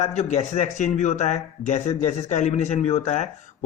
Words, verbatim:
जो gases exchange भी होता है, गैसेस गैसेस का एलिमिनेशन भी होता है,